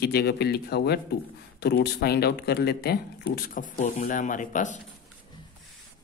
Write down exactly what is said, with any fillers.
की जगह पे लिखा हुआ है टू। तो रूट्स फाइंड आउट कर लेते हैं। रूट्स का फॉर्मूला है हमारे पास